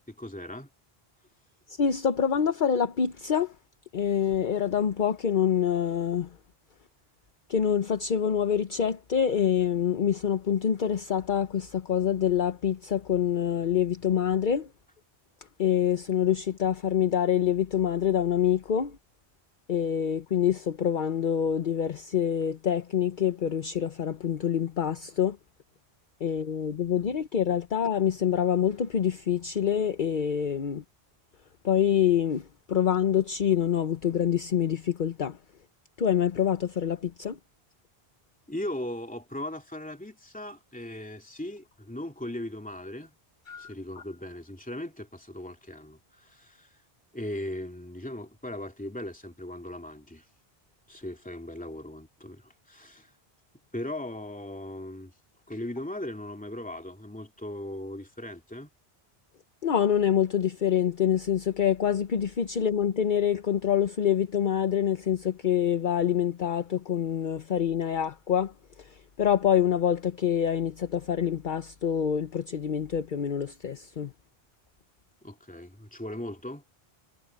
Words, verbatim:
Che cos'era? Sì, sto provando a fare la pizza. E era da un po' che non, eh, che non facevo nuove ricette e mm, mi sono appunto interessata a questa cosa della pizza con eh, lievito madre e sono riuscita a farmi dare il lievito madre da un amico e quindi sto provando diverse tecniche per riuscire a fare appunto l'impasto. E devo dire che in realtà mi sembrava molto più difficile e mm, poi provandoci non ho avuto grandissime difficoltà. Tu hai mai provato a fare la pizza? Io ho provato a fare la pizza, eh, sì, non con lievito madre, se ricordo bene, sinceramente è passato qualche anno. E diciamo, poi la parte più bella è sempre quando la mangi, se fai un bel lavoro quantomeno. Però con il lievito madre non ho mai provato, è molto differente. No, non è molto differente, nel senso che è quasi più difficile mantenere il controllo sul lievito madre, nel senso che va alimentato con farina e acqua, però poi una volta che hai iniziato a fare l'impasto il procedimento è più o meno lo stesso. Ok, non ci vuole molto?